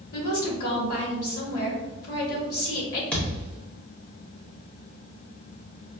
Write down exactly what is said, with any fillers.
We must have gone by them somewhere, for I don't see any.